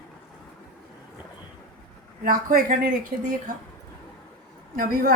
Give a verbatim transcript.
রাখো, এখানে রেখে দিয়ে খাও। নবীবা